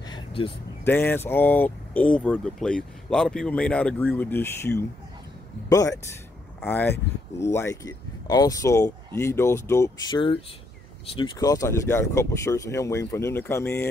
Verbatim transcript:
just dance all over the place. A lot of people may not agree with this shoe, but I like it. Also, you need those dope shirts. Snoop's Custom, I just got a couple shirts from him, waiting for them to come in.